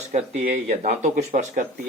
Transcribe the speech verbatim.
करती है या दांतों को स्पर्श करती है।